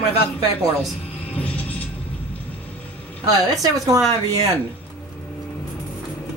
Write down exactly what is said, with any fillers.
without the fan portals. Uh, let's see what's going on at the end.